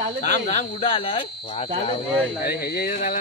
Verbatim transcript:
राम राम गुडा आलाय.